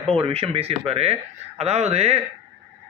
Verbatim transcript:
இப்போ ஒரு விஷயம் பேசியிருப்பாரு. அதாவது